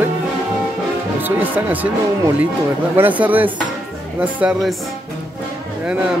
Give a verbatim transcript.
Pues hoy están haciendo un molito, ¿verdad? Buenas tardes. Buenas tardes. Ya nada